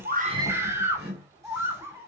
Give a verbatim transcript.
(no speech)